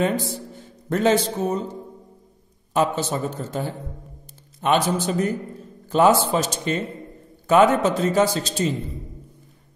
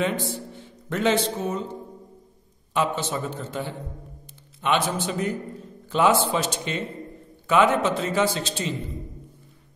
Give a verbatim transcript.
Friends, Birla school आपका स्वागत करता है। आज हम सभी क्लास फर्स्ट के कार्य पत्रिका सोलह